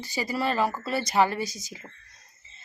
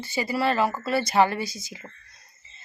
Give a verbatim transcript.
সেদিন মানে লঙ্কাগুলো ঝাল বেশি ছিল।